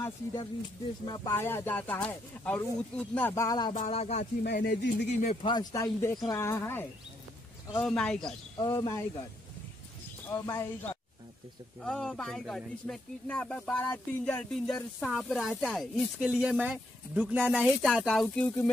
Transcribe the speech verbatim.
Cedar इस देश में पाया जाता है और उतना बड़ा बड़ा गाछी मैंने जिंदगी में फर्स्ट टाइम देख रहा है। Oh my God, oh my God, oh my God, oh my God, इसमें कितना बड़ा डेंजर डेंजर सांप रहता है। इसके लिए मैं ढुकना नहीं चाहता हूँ क्योंकि